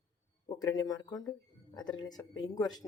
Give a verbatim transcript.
ಒಗ್ಗರಣೆ ಮಾಡಿಕೊಂಡು ಅದರಲ್ಲಿ ಸ್ವಲ್ಪ ಇಂಗು ಅರಿಶಿನ